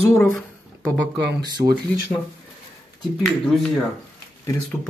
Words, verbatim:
Зазоров по бокам, все отлично. Теперь, друзья, переступаем.